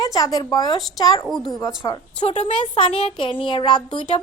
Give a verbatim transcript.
যাদের বয়স চার ও দুই বছর। ছোট মেয়ে সানিয়াকে নিয়ে রাত দুইটা